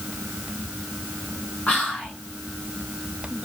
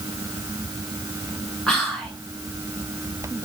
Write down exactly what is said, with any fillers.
I